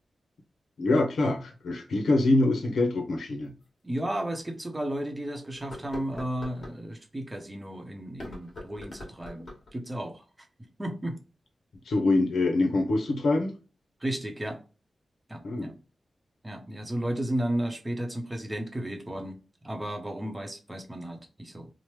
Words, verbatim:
Ja, klar. Spielcasino ist eine Gelddruckmaschine. Ja, aber es gibt sogar Leute, die das geschafft haben, äh, Spielcasino in, in Ruin zu treiben. Gibt's auch. Zu ruin, äh, in den Konkurs zu treiben? Richtig, ja. Ja, Ja. ja. Ja, ja, so Leute sind dann äh, später zum Präsident gewählt worden. Aber warum, weiß, weiß man halt nicht so.